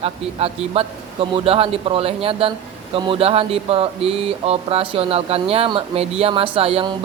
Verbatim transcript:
akibat kemudahan diperolehnya dan kemudahan dioperasionalkannya media massa yang